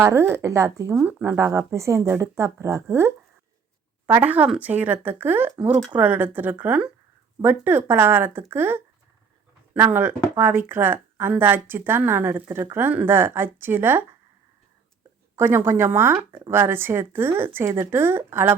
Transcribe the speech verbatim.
அவ்வாறு எல்லாத்தையும் நன்றாக பிசைந்து எடுத்த பிறகு வடகம் செய்கிறதுக்கு முறுக்குறல் எடுத்திருக்கிறேன். வெட்டு பலகாரத்துக்கு நாங்கள் பாவிக்கிற அந்த அச்சு தான் நான் எடுத்திருக்கிறேன். இந்த அச்சில் கொஞ்சம் கொஞ்சமாக வர சேர்த்து செய்துட்டு அளவு